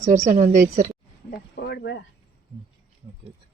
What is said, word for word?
வருஷம் வந்து வச்சிருக்கேன் இந்த போடுவா